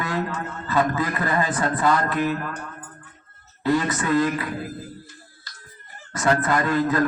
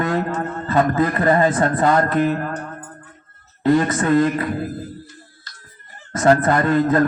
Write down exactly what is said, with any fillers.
हम देख रहे हैं संसार के एक से एक संसारी एंजल